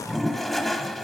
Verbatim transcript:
(no speech)